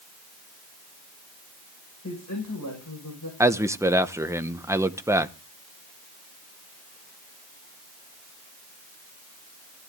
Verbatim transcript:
His intellect was of the... As we sped after him, I looked back.